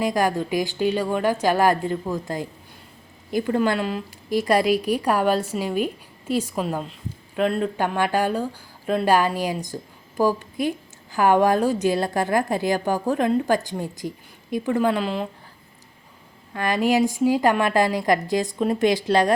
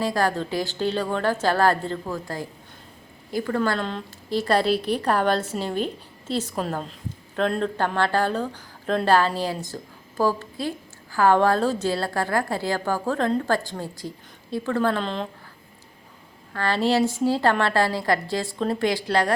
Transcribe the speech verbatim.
కాదు టేస్టీలో కూడా చాలా అదిరిపోతాయి. ఇప్పుడు మనం ఈ కర్రీకి కావాల్సినవి తీసుకుందాం. రెండు టమాటాలు, రెండు ఆనియన్స్, పోపుకి ఆవాలు, జీలకర్ర, కరివేపాకు, రెండు పచ్చిమిర్చి. ఇప్పుడు మనము ఆనియన్స్ని టమాటాని కట్ చేసుకుని పేస్ట్ లాగా